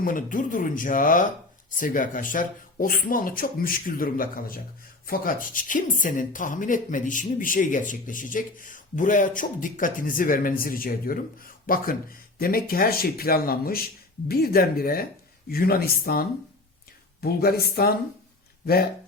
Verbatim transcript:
durdurunca sevgili arkadaşlar Osmanlı çok müşkül durumda kalacak. Fakat hiç kimsenin tahmin etmediği şimdi bir şey gerçekleşecek. Buraya çok dikkatinizi vermenizi rica ediyorum. Bakın demek ki her şey planlanmış. Birdenbire Yunanistan, Bulgaristan ve